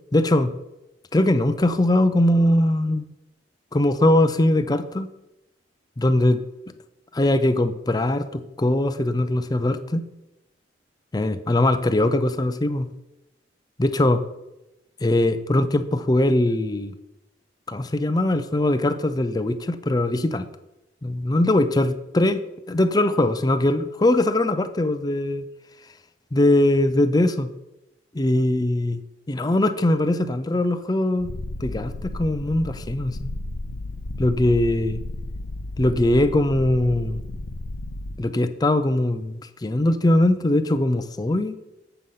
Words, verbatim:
De hecho, creo que nunca he jugado como, como juego así de cartas, donde haya que comprar tus cosas y tenerlo así aparte. Eh, a lo mal carioca, cosas así, po. De hecho, eh, por un tiempo jugué el. ¿Cómo se llamaba? El juego de cartas del The Witcher, pero digital. No el The Witcher tres dentro del juego, sino que el juego que sacaron aparte, pues, de, de, de, de eso. Y, y no, no es que me parece tan raro los juegos de cartas como un mundo ajeno, así. Lo que, lo que he como, lo que he estado como viendo últimamente, de hecho como hobby.